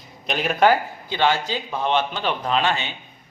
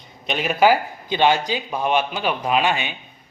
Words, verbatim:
क्या लिख रखा है कि राज्य एक भावात्मक अवधारणा है